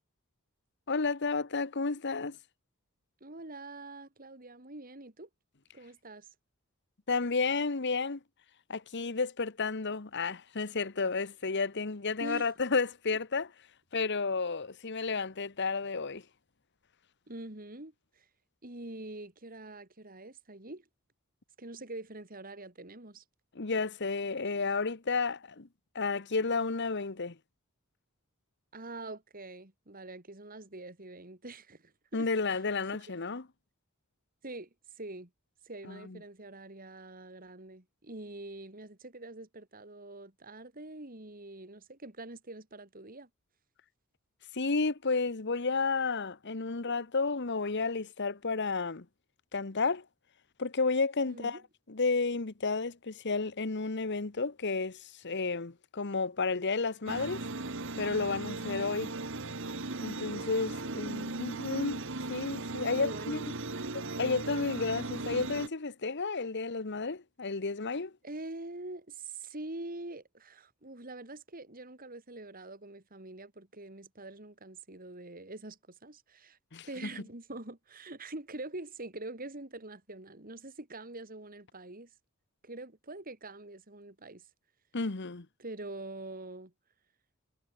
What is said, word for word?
Hola Tabata, ¿cómo estás? Hola, Claudia, muy bien. ¿Y tú? ¿Cómo estás? También bien, aquí despertando. Ah, no es cierto, este, ya, tien- ya tengo rato despierta, pero sí me levanté tarde hoy. Ujú. ¿Y qué hora, qué hora es allí? Es que no sé qué diferencia horaria tenemos. Ya sé, eh, ahorita aquí es la una veinte Ah, ok. Vale, aquí son las diez y veinte. de la, de la Así noche, que ¿no? sí, sí, sí hay una Ah, diferencia horaria grande. Y me has dicho que te has despertado tarde y no sé, ¿qué planes tienes para tu día? sí, pues voy a, en un rato me voy a alistar para cantar, porque voy a cantar Ujú. de invitada especial en un evento que es eh, como para el Día de las Madres, pero lo van a hacer hoy. Entonces, eh, ujú, sí, sí, Ah, qué allá bueno. también, allá también, gracias. Allá también se festeja el Día de las Madres, el diez de mayo. Eh, sí, uf, la verdad es que yo nunca lo he celebrado con mi familia porque mis padres nunca han sido de esas cosas, pero creo que sí, creo que es internacional. No sé si cambia según el país, creo, puede que cambie según el país, Ujú. pero,